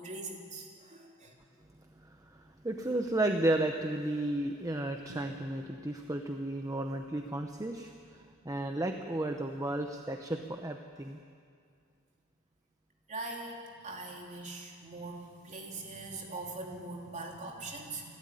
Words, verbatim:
It feels like they are actively uh, trying to make it difficult to be environmentally conscious and like over the world's action for everything. Right, I wish more places offered more bulk options.